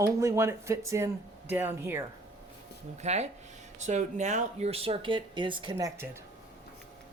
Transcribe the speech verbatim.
only when it fits in down here. Okay, so now your circuit is connected.